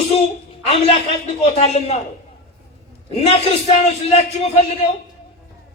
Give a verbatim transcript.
እሱ አምላክ አድቆታልና ነው። እና ክርስቲያኖች ላችሁ ፈልገው